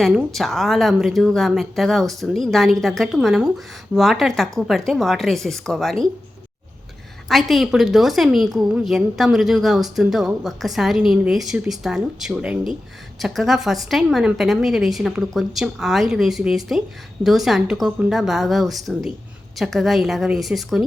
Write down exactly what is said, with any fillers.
చాలా మృదువుగా మెత్తగా వస్తుంది. దానికి తగ్గట్టు మనము వాటర్ తక్కువ పడితే వాటర్ వేసేసుకోవాలి. అయితే ఇప్పుడు దోశ మీకు ఎంత మృదువుగా వస్తుందో ఒక్కసారి నేను వేసి చూపిస్తాను చూడండి. చక్కగా ఫస్ట్ టైం మనం పెనం మీద వేసినప్పుడు కొంచెం ఆయిల్ వేసి వేస్తే దోశ అంటుకోకుండా బాగా వస్తుంది. చక్కగా ఇలాగ వేసేసుకొని